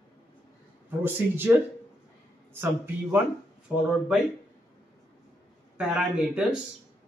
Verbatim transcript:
procedure, some P one followed by parameters,